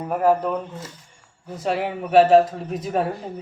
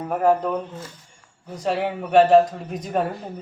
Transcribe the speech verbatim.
बघा दोन घुसाळी आणि मुगा डाळ थोडी भिजू घालून